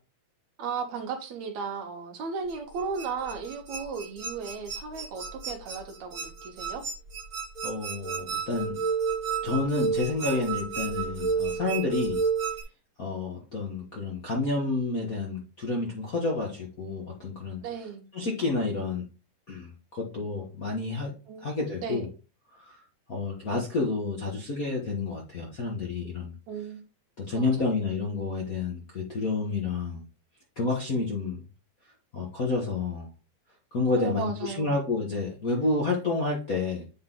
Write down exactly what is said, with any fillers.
아, 반갑습니다. 어, 선생님, 코로나십구 이후에 사회가 어떻게 달라졌다고 느끼세요? 어, 일단 저는 제 생각에는 일단은 어, 사람들이 어, 어떤 그런 감염에 대한 두려움이 좀 커져 가지고 어떤 그런 네. 손 씻기나 이런 것도 많이 하 하게 음, 네. 되고 어 이렇게 마스크도 자주 쓰게 되는 것 같아요. 사람들이 이런 음, 어떤 맞아요. 전염병이나 이런 거에 대한 그 두려움이랑 경각심이 좀 어 커져서 그런 거에 대한 어, 많이 조심을 맞아요. 하고 이제 외부 활동할 때